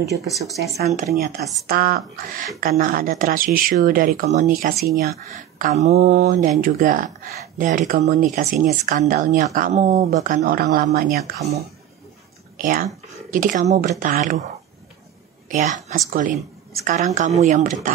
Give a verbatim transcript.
menuju kesuksesan ternyata stuck karena ada trust issue dari komunikasinya kamu dan juga dari komunikasinya skandalnya kamu, bahkan orang lamanya kamu. Ya, jadi kamu bertaruh, ya maskulin. Sekarang kamu yang bertaruh.